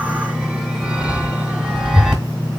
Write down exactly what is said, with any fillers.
(no speech)